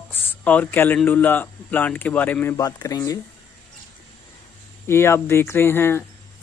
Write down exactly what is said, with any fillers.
और calendula plant के बारे में बात करेंगे। ये आप देख रहे हैं